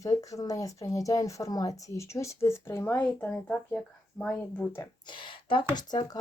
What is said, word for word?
викривлення сприйняття інформації. Щось ви сприймаєте не так, як має бути. Також ця